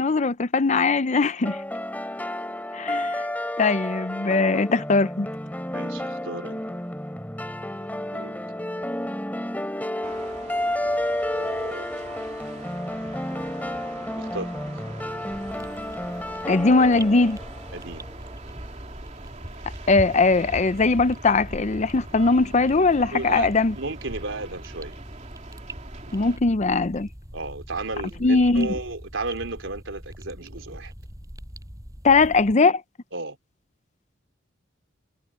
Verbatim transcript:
نظرة فن عادي. طيب انت اختار. ماشي اختار. اختار. قديم ولا جديد؟ قديم. آه آه زي برضو بتاعك اللي احنا اخترناه من شوية دول ولا حاجة أقدم؟ ممكن يبقى أقدم شوية. ممكن يبقى أقدم. اه واتعمل في منه اتعمل منه كمان ثلاث أجزاء مش جزء واحد. ثلاث أجزاء؟ اه